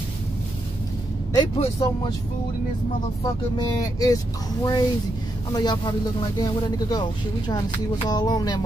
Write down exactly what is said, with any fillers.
They put so much food in this motherfucker, man. It's crazy. I know y'all probably looking like, damn, where that nigga go? Shit, we trying to see what's all on that